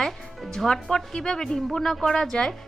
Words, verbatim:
ঝটপট কিভাবে ডিম ভুনা করা যায়